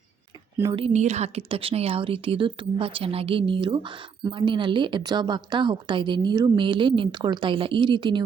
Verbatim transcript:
ನೋಡಿ ನೀರು ಹಾಕಿದ ತಕ್ಷಣ ಯಾವ ರೀತಿ ಇದು ತುಂಬ ಚೆನ್ನಾಗಿ ನೀರು ಮಣ್ಣಿನಲ್ಲಿ ಅಬ್ಸಾರ್ಬ್ ಆಗ್ತಾ ಹೋಗ್ತಾ ಇದೆ. ನೀರು ಮೇಲೆ ನಿಂತ್ಕೊಳ್ತಾ ಇಲ್ಲ. ಈ ರೀತಿ ನೀವು